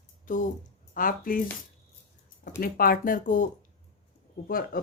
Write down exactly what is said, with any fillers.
तो आप प्लीज़ अपने पार्टनर को ऊपर